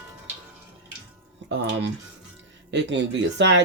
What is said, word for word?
Um, it can be a side